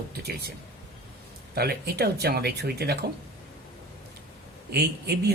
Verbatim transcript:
করতে চেয়েছেন। তাহলে এটা হচ্ছে আমাদের ছবিতে দেখো, এই এবি